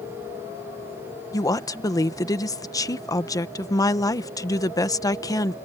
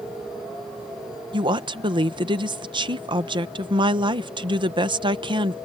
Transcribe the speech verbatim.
You ought to believe that it is the chief object of my life to do the best I can